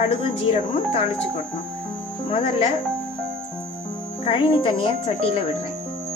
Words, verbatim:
கடுகும் ஜீரகமும் தாளிச்சு கொட்டணும். முதல்ல கழனி தண்ணியை சட்டியில விடுறேன்.